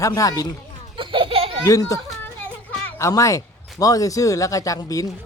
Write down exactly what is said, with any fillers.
ทำท่าบินยืนตัวเอาไหมว่าจะซื่อแล้วก็จังบิน